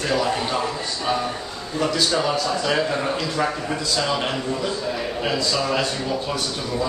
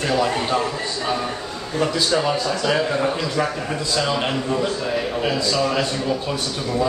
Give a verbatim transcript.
Like in darkness. Uh, we've got disco lights up there that are interactive with the sound and with it, and so as you walk closer to the light,